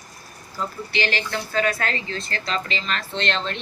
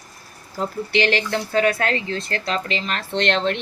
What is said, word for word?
તો આપણું તેલ એકદમ સરસ આવી ગયું છે. તો આપણે એમાં સોયા વડી